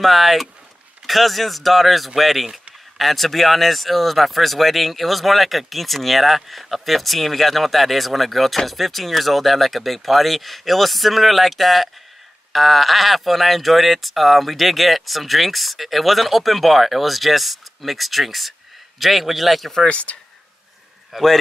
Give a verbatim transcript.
My cousin's daughter's wedding, and to be honest, it was my first wedding. It was more like a quinceañera, a fifteen. You guys know what that is. When a girl turns fifteen years old, they have like a big party. It was similar like that. Uh, I had fun. I enjoyed it. Um, we did get some drinks. It wasn't open bar. It was just mixed drinks. Jay, would you like your first wedding?